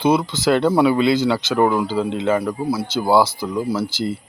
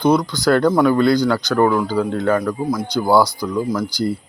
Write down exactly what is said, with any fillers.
తూర్పు సైడే మనకు విలేజ్ నక్ష రోడ్ ఉంటుందండి. ఈ ల్యాండ్కు మంచి వాస్తుల్లో మంచి